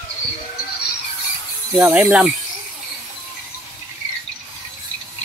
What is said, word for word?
giờ bảy mươi lăm.